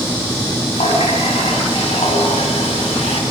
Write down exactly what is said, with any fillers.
(no speech)